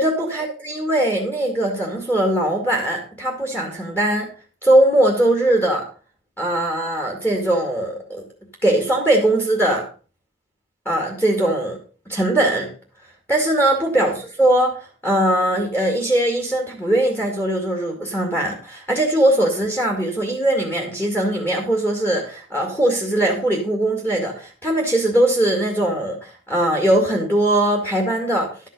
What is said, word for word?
他不开是因为那个诊所的老板他不想承担周末周日的呃这种给双倍工资的呃这种成本，但是呢，不表示说呃呃一些医生他不愿意在周六周日上班，而且据我所知，像比如说医院里面、急诊里面，或者说是呃护士之类、护理护工之类的，他们其实都是那种呃有很多排班的。